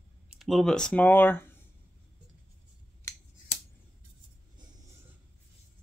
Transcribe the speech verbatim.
A little bit smaller.